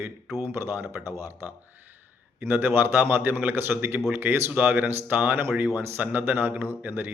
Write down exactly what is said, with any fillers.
ഏറ്റവും പ്രധാനപ്പെട്ട വാർത്ത. ഇന്നത്തെ വാർത്താ മാധ്യമങ്ങളൊക്കെ ശ്രദ്ധിക്കുമ്പോൾ കെ സുധാകരൻ സ്ഥാനമൊഴിയുവാൻ സന്നദ്ധനാകണു എന്ന